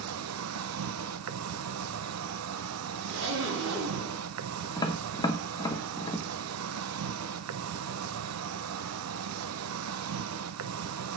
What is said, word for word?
(no speech)